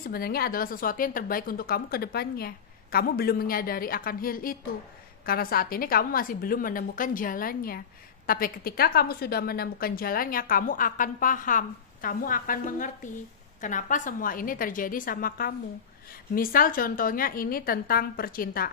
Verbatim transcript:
sebenarnya adalah sesuatu yang terbaik untuk kamu ke depannya. Kamu belum menyadari akan hal itu, karena saat ini kamu masih belum menemukan jalannya. Tapi ketika kamu sudah menemukan jalannya, kamu akan paham, kamu akan mengerti kenapa semua ini terjadi sama kamu. Misal contohnya ini tentang percintaan.